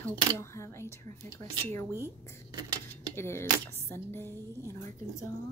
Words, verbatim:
Hope y'all have a terrific rest of your week. It is Sunday in Arkansas.